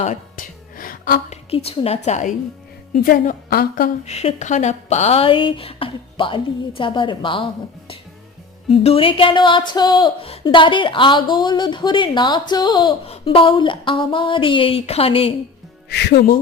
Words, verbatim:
আট আর কিছু না চাই, যেন আকাশ খানা পাই আর পালিয়ে যাবার মাঠ। দূরে কেন আছো, দ্বারের আগল ধরে নাচো, বাউল আমারই এইখানে। সমু